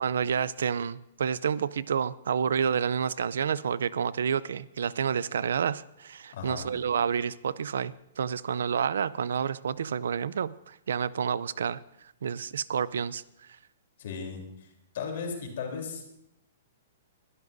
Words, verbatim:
Cuando ya esté, pues esté un poquito aburrido de las mismas canciones, porque como te digo que, que las tengo descargadas, no Ajá. suelo abrir Spotify. Entonces cuando lo haga, cuando abro Spotify, por ejemplo, ya me pongo a buscar de Scorpions. Sí. Tal vez, y tal vez